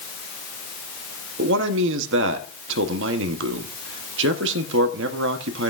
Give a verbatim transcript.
But what I mean is that, till the mining boom, Jefferson Thorpe never occupied